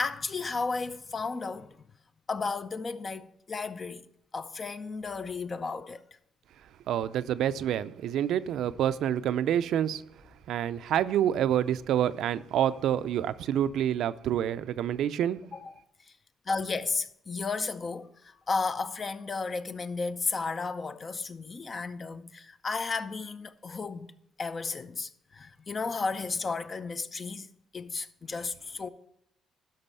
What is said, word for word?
actually how I found out about the Midnight Library. A friend uh, raved about it. Oh, that's the best way, isn't it? Uh, personal recommendations. And have you ever discovered an author you absolutely love through a recommendation? Uh, yes, years ago, uh, a friend uh, recommended Sarah Waters to me, and um, I have been hooked ever since. You know, her historical mysteries, it's just so.